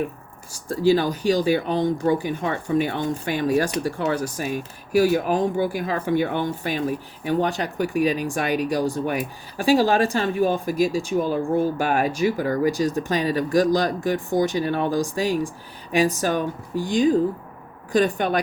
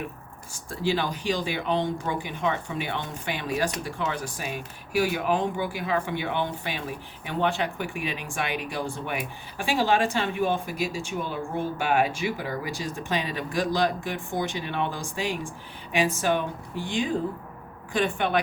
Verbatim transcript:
you know, heal their own broken heart from their own family. That's what the cards are saying. Heal your own broken heart from your own family, and watch how quickly that anxiety goes away. I think a lot of times you all forget that you all are ruled by Jupiter, which is the planet of good luck, good fortune, and all those things. And so you could have felt like